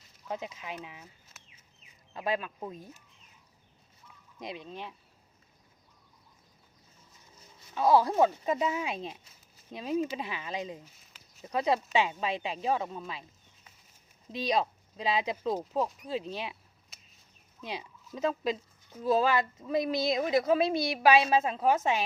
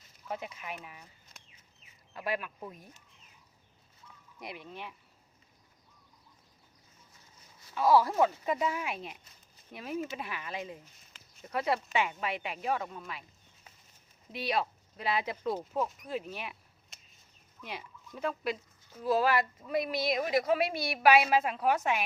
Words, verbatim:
เขาจะคายน้ำเอาใบหมักปุ๋ยเนี่ยอย่างเงี้ยเอาออกให้หมดก็ได้เนี่ยยังไม่มีปัญหาอะไรเลยเดี๋ยวเขาจะแตกใบแตกยอดออกมาใหม่ดีออกเวลาจะปลูกพวกพืชอย่างเงี้ยเนี่ยไม่ต้องเป็นกลัวว่าไม่มีเดี๋ยวเขาไม่มีใบมาสังเคราะห์แสง